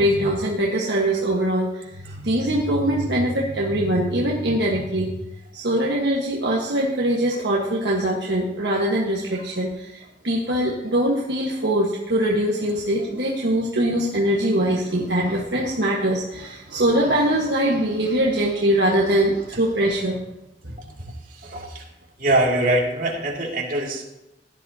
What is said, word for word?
breakdowns, and better service overall. These improvements benefit everyone, even indirectly. Solar energy also encourages thoughtful consumption rather than restriction. People don't feel forced to reduce usage, they choose to use energy wisely. That difference matters. Solar panels guide behavior gently rather than through pressure. Yeah, you're right. You know, another angle is